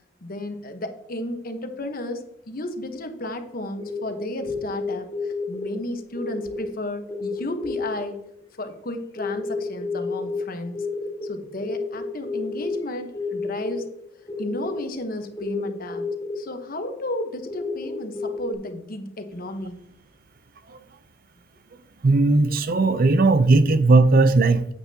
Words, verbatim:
Then uh, the young entrepreneurs use digital platforms for their startup. Many students prefer U P I for quick transactions among friends. So their active engagement drives innovation as payment apps. So how do digital payments support the gig economy? Mm, so you know, gig gig workers like